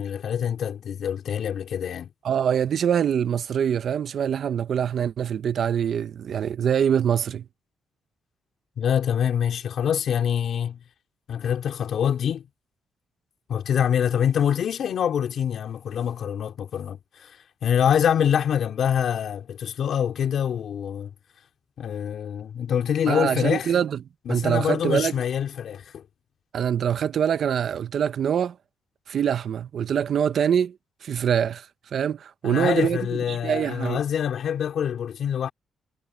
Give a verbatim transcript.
اللي خليتها انت د- قلتها لي قبل كده يعني. اه، هي دي شبه المصرية، فاهم؟ شبه اللي احنا بناكلها احنا هنا في البيت عادي، يعني زي اي بيت مصري. لا تمام ماشي خلاص يعني. انا كتبت الخطوات دي وابتدي اعملها. طب انت ما قلتليش اي نوع بروتين يا عم، كلها مكرونات مكرونات. يعني لو عايز اعمل لحمه جنبها بتسلقها وكده و آه... انت قلت لي الاول ما عشان كده فراخ. د- ما بس انت انا لو برضو خدت مش بالك، ميال الفراخ. انا انت لو خدت بالك انا قلت لك نوع في لحمة، قلت لك نوع تاني في فراخ، فاهم؟ انا ونوع عارف دلوقتي ال... مفيش فيه اي انا حاجة. قصدي انا بحب اكل البروتين لوحده.